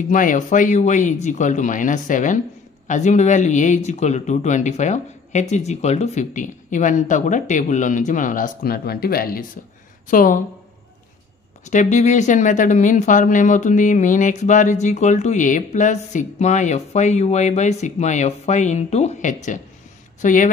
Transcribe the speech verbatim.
sigma fiuy is equal to minus seven, assumed value a is equal to two twenty-five, h is equal to fifty. ఇవంతా కూడా టేబుల్లో నుంచి మనం రాసుకున్నటువంటి values. So step deviation method mean formula ఏమవుతుంది, mean X bar is equal to A plus sigma f i UI by sigma f i into H. So A